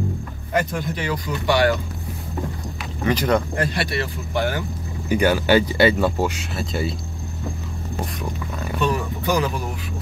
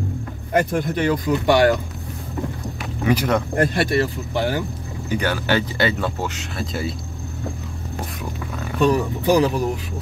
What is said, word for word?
Egyszer egy jobb flúrpálya. Micsoda? Egy hegyei offroad-pálya, nem? Igen, egy egynapos hegyei offroad-pálya. Falunapozós.